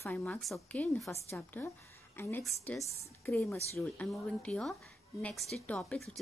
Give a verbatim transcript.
five marks, okay, in the first chapter. And next is Cramer's rule. I'm moving to your next topics, which is